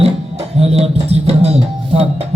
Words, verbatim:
Hello, one two three four, hello, থাক।